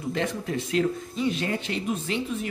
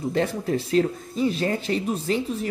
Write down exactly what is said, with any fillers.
do décimo terceiro, injete aí duzentos e